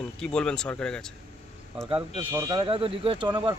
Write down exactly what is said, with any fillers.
কি বলবেন সরকারের কাছে? সরকারকে সরকারের কাছে তো রিকোয়েস্ট অনেকবার